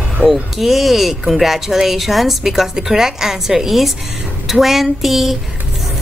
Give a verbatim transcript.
Okay, congratulations, because the correct answer is twenty